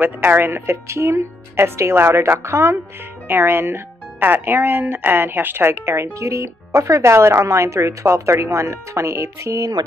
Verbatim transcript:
with Erin fifteen, estee lauder dot com, Erin at Erin, and hashtag Erin Beauty, or for valid online through twelve thirty-one twenty eighteen, which